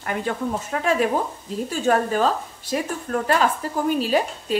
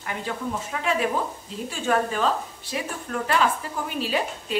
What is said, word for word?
আমি যখন মশলাটা দেব, যেহেতু জল দেওয়া, সেহেতু ফ্লোটা আস্তে কমিয়ে নিলে তেল